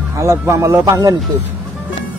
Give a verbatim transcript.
Kalau Mama lo pangan itu.